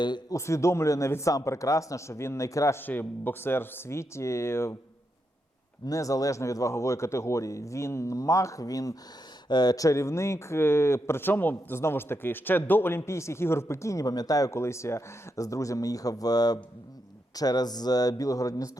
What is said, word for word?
Усвідомлює навіть сам прекрасно, що він найкращий боксер в світі, незалежно від вагової категорії. Він маг, він е, чарівник. Е, причому, знову ж таки, ще до Олімпійських ігор в Пекіні, пам'ятаю, колись я з друзями їхав е, через Білгород-Дністровськ,